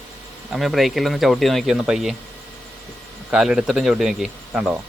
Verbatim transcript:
അമ്മ ബ്രേക്കിലൊന്ന് ചവിട്ടി നോക്കി ഒന്ന് പയ്യെ, കാലെടുത്തിട്ടും ചവിട്ടി നോക്കി, കണ്ടോ?